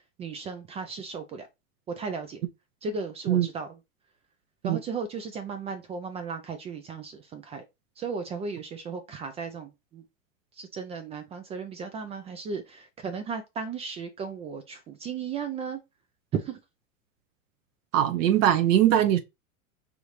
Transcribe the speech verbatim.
女生她是受不了，我太了解，这个是我知道的、嗯、然后之后就是这样慢慢拖慢慢拉开距离，这样子分开，所以我才会有些时候卡在这种是真的男方责任比较大吗？还是可能他当时跟我处境一样呢？好，明白明白你